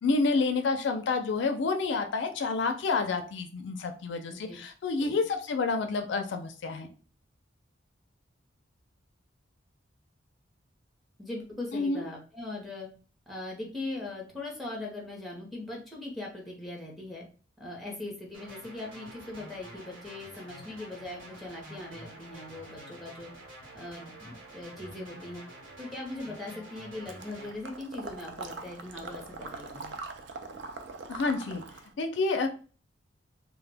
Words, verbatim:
निर्णय लेने का क्षमता जो है वो नहीं आता है, चालाकी आ जाती है इन इन सब की वजह से। जी, तो यही सबसे बड़ा मतलब अ, समस्या है। जी, बिल्कुल हुँ, सही हुँ। कहा आपने और अ, देखिए अ, थोड़ा-सा और अगर मैं जानूँ कि बच्चों की क्या प्रतिक्रिया रहती है अ, ऐसी स्थिति में? जैसे कि आपने एक चीज़ तो बताई कि बच्चे समझने की बजाय उनमें चालाकियाँ आने लगती हैं, वो बच्चों का जो अ अ, चीज़ें होती हैं। तो क्या आप मुझे बता सकती हैं कि लगभग जैसे किन चीज़ों में आपको लगता है कि हाँ, वो ऐसा कर रही हैं? हाँ जी। देखिए अ